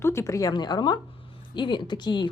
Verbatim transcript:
Тут і приємний аромат, і він такий